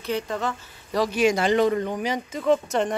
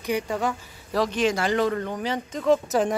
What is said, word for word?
이렇게 했다가 여기에 난로를 놓으면 뜨겁잖아요.